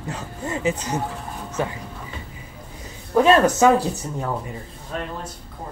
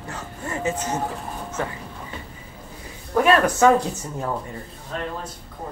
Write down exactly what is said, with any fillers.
No, it's in there. Sorry. Look how the sun gets in the elevator. I don't know,